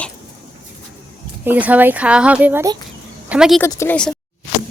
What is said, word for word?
এই তো সবাই খাওয়া হবে এবারে। ঠাম্মা কি করতে চলে এসো।